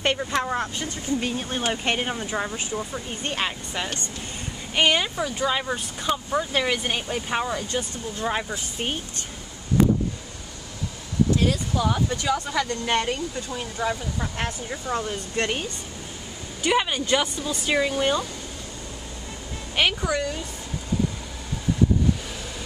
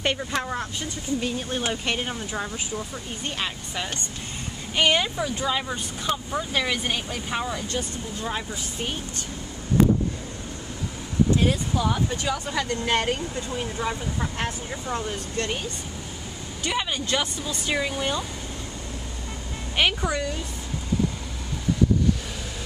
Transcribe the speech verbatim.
Favorite power options are conveniently located on the driver's door for easy access. And for driver's comfort, there is an eight-way power adjustable driver's seat. It is cloth, but you also have the netting between the driver and the front passenger for all those goodies. Do have an adjustable steering wheel and cruise.